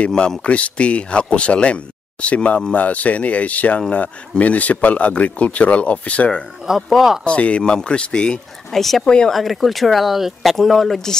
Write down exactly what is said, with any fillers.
si Ma'am Christy Hakusalem. Si Ma'am uh, Seni ay siyang uh, Municipal Agricultural Officer. Opo. Si Ma'am Christy ay siya po yung Agricultural Technologist